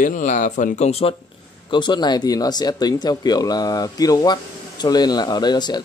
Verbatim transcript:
Đến là phần công suất. Công suất này thì nó sẽ tính theo kiểu là kilowatt, cho nên là ở đây nó sẽ